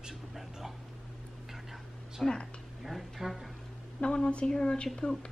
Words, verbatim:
Super bad though. Caca. Sorry. Matt. You're caca. No one wants to hear about your poop.